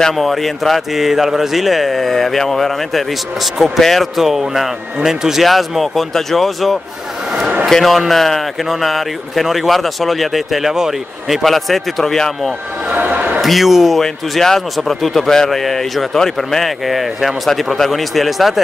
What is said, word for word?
Siamo rientrati dal Brasile e abbiamo veramente scoperto una, un entusiasmo contagioso che non, che, non ha, che non riguarda solo gli addetti ai lavori. Nei palazzetti troviamo più entusiasmo, soprattutto per i giocatori, per me che siamo stati protagonisti dell'estate.